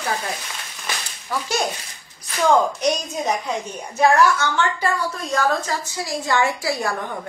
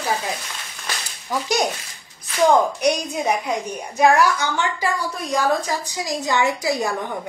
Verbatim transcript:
টাকায়। ওকে, সো এই যে দেখাই দিয়ে যারা আমারটার মতো ইয়েলো চাচ্ছেন, এই যে আরেকটা ইয়েলো হবে।